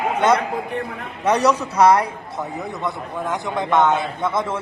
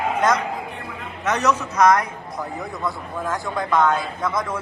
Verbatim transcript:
แล้วแล้วยกสุดท้ายถอยเยอะอยู่พอสมควรนะช่วงปลายๆแล้วก็โดน